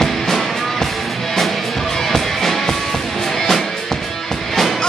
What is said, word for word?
(no speech)